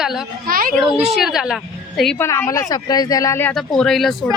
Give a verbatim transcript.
आलं थोडं उशीर झाला तर ही पण आम्हाला सरप्राईज द्यायला आली. आता पोरं हिला सोड